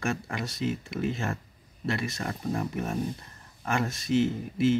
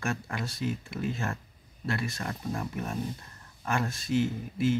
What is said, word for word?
bakat Arsy terlihat dari saat penampilan Arsy di